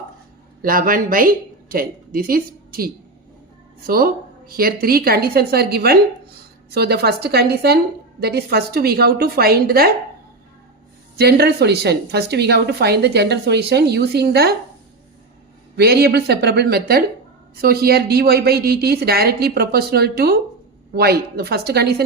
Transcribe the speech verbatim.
eleven by ten. This is T. So here three conditions are given. So the first condition, that is first we have to find the general solution. First we have to find the general solution using the variable separable method. So here dy by dt is directly proportional to y. The first condition